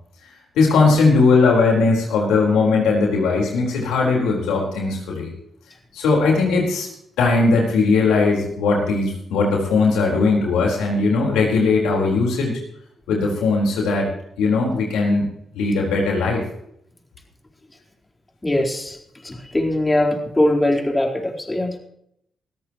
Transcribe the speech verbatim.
This constant dual awareness of the moment and the device makes it harder to absorb things fully. So I think it's time that we realize what these what the phones are doing to us, and you know regulate our usage with the phone so that you know we can lead a better life. Yes. So I think, yeah, told well to wrap it up. So yeah.